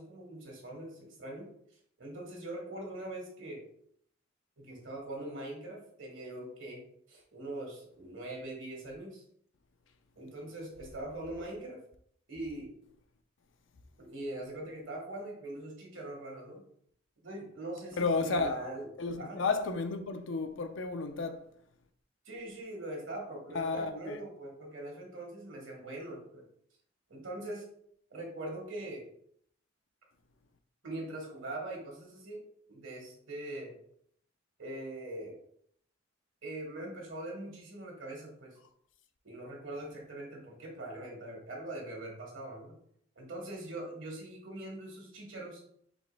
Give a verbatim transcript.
sesones extraño. Entonces yo recuerdo una vez que, que estaba jugando Minecraft, tenía yo que unos nueve, diez años. Entonces estaba jugando Minecraft y, y hace cuenta que estaba jugando y comiendo sus chicharros raros, ¿no? Entonces, no sé si Pero, o sea, los estabas comiendo por tu propia voluntad. Sí, sí, lo estaba por ah, comiendo, okay. pues, porque en ese entonces me hacían bueno. Pues. Entonces, recuerdo que mientras jugaba y cosas así, de este, eh, eh, me empezó a doler muchísimo la cabeza, pues, y no recuerdo exactamente el por qué, probablemente algo debe haber pasado, ¿no? Entonces yo, yo seguí comiendo esos chícharos